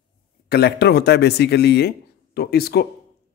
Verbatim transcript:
Collector होता है basically ये। तो इसको